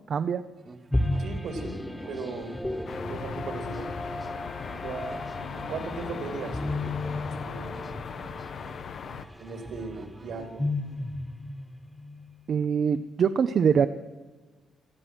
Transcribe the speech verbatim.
¿Cambia? Sí, pues sí, pero ¿cuánto tiempo te llevas en este diálogo? Eh, yo considero